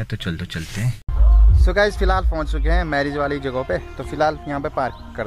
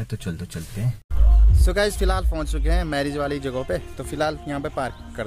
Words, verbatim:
तो चल तो चलते हैं। सो गाइस फिलहाल पहुंच चुके हैं मैरिज वाली जगह पे, तो फिलहाल यहाँ पे पार्क कर